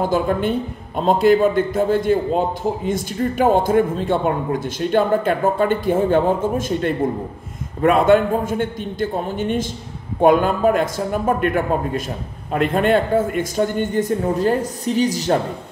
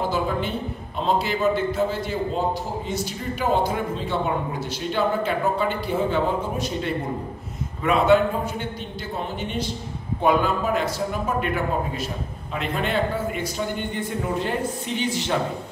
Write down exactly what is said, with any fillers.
দরকার নেই, আমাকে এবার দেখতে হবে যে অথ ইনস্টিটিউটটা অথরের ভূমিকা পালন করেছে, সেইটা আমরা ক্যাটালগ কার্ডে কীভাবে ব্যবহার করবো সেইটাই বলবো। এবার আদার ইনফরমেশনের তিনটে কমন জিনিস, call number, action number, date of publication. আর এখানে একটা এক্সট্রা জিনিস দিয়েছে নোটিশে সিরিজ হিসাবে।